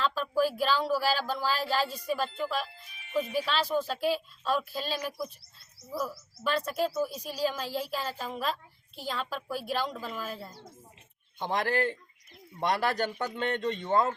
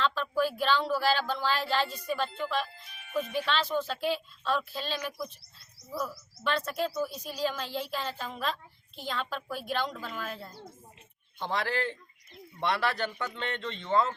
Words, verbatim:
यहाँ पर कोई ग्राउंड वगैरह बनवाया जाए जिससे बच्चों का कुछ विकास हो सके और खेलने में कुछ बढ़ सके। तो इसीलिए मैं यही कहना चाहूँगा कि यहाँ पर कोई ग्राउंड बनवाया जाए। हमारे बांदा जनपद में जो युवाओं